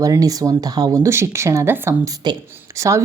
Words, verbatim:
ವರ್ಣಿಸುವಂತಹ ಒಂದು ಶಿಕ್ಷಣದ ಸಂಸ್ಥೆ. ಸಾವಿರ